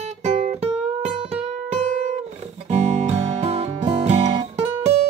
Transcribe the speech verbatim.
(no speech)